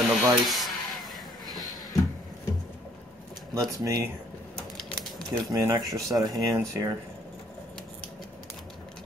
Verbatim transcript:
Device lets me, gives me an extra set of hands here.